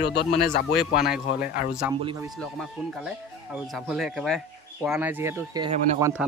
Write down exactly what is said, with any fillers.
ৰ'দত মানে যাবই পোৱা নাই ঘৰলৈ আৰু যাম বুলি ভাবিছিলোঁ অকণমান সোনকালে আৰু যাবলৈ একেবাৰে পোৱা নাই যিহেতু সেয়েহে মানে অকণমান